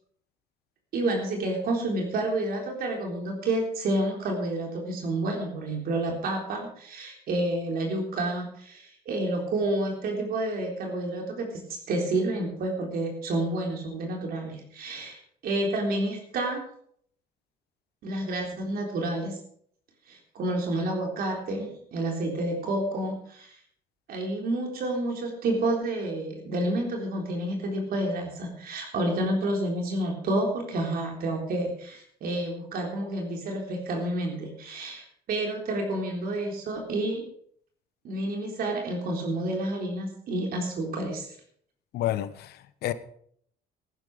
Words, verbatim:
Y bueno, si quieres consumir carbohidratos, te recomiendo que sean los carbohidratos que son buenos, por ejemplo, la papa, eh, la yuca, el locum, este tipo de carbohidratos que te, te sirven, pues, porque son buenos, son de naturales. Eh, también están las grasas naturales, como lo son el aguacate, el aceite de coco. Hay muchos, muchos tipos de, de alimentos que contienen este tipo de grasa. Ahorita no te los sé mencionar todos porque, ajá, tengo que eh, buscar, como quien dice, refrescar mi mente. Pero te recomiendo eso y minimizar el consumo de las harinas y azúcares. Bueno.